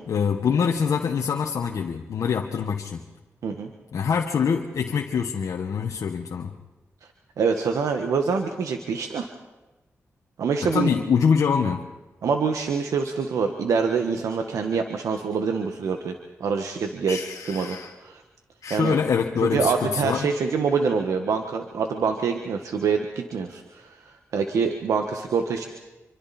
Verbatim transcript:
Ee, bunlar için zaten insanlar sana geliyor. Bunları yaptırmak için. Hı hı. Yani her türlü ekmek yiyorsun bir yerden, öyle söyleyeyim sana. Evet, zaten abi, o zaman bitmeyecek bir iş de. Ama işte E, bu, tabii ucu bucağı olmuyor. ama bu şimdi şöyle bir sıkıntı var. İleride insanlar kendi yapma şansı olabilir mi bu sigortayı? Aracı şirketi gerek duymadan. Yani Şöyle, evet, böyle çünkü bir artık sıkıntısı her var. şey çünkü mobilden oluyor. Banka artık bankaya gitmiyoruz, şubeye gitmiyoruz. Belki banka sigorta hiç